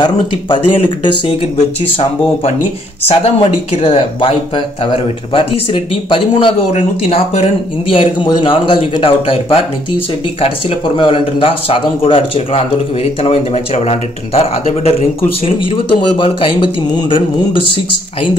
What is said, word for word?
அறுநூத்தி பதினேழு கிட்ட சேகட் வச்சு சம்பவம் பண்ணி சதம் அடிக்கிற வாய்ப்பை தவற விட்டிருப்பார். நிதிஷ் ரெட்டி பதிமூணாவது ஓவரில் நூத்தி நாற்பது ரன் இந்தியா இருக்கும்போது நான்காவது விக்கெட் அவுட் ஆயிருப்பார். நிதிஷ் ரெட்டி கடைசியில பொறுமையா விளையாண்டுருந்தா சதம் கூட அடிச்சிருக்கலாம். அந்த அளவுக்கு வெறித்தனமா இந்த மேட்ச்ல விளையாண்டுட்டு இருந்தார். அதை விட ரிங்கு சிங் இருபத்தி ஒன்பது பாலுக்கு ஐம்பத்தி மூணு ரன், மூன்று சிக்ஸ், ஐந்து